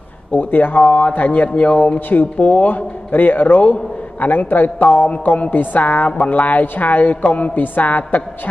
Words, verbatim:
ủ tìa ho thầy nhiệt nhôm chư pua rịa rú anh đang trời tòm công pì xa bằng lại chai công pì xa tật